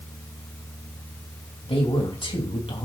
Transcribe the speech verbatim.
They were two dogs.